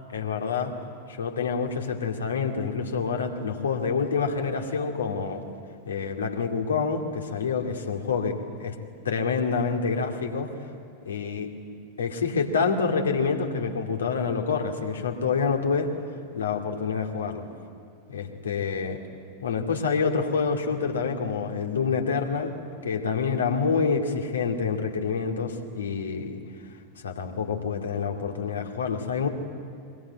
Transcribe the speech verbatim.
es verdad. Yo tenía mucho ese pensamiento, incluso ahora los juegos de última generación como eh, Black Myth Wukong, que salió, que es un juego que es tremendamente gráfico y exige tantos requerimientos que mi computadora no lo corre, así que yo todavía no tuve la oportunidad de jugarlo. Este, bueno, después hay otros juegos shooter también como el Doom Eternal, que también era muy exigente en requerimientos y o sea, tampoco pude tener la oportunidad de jugarlos. Hay